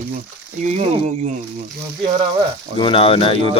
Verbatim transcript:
Yun. Yun, yun, yun, yun. Yun, yun, yun, na, yun,